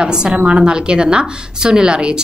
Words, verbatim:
അവസരമാണ് നൽകിയതെന്ന് സുനിൽ അറിയിച്ചു.